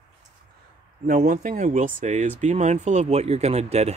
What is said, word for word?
Now, one thing I will say is be mindful of what you're going to deadhead